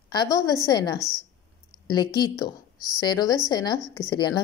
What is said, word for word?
A dos decenas le quito cero decenas, que serían las